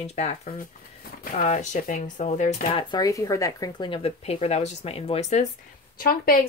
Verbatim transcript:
back from uh, shipping. So there's that. Sorry if you heard that crinkling of the paper. That was just my invoices. Chunk bags